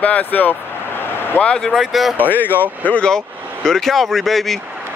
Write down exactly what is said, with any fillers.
by itself. Why is it right there? Oh, here you go. Here we go. Go to Calvary, baby.